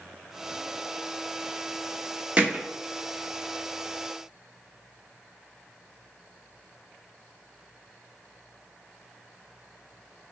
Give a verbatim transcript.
(no speech)